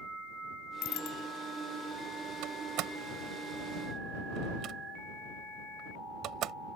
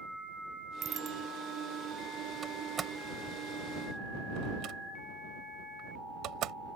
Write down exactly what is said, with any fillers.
(no speech)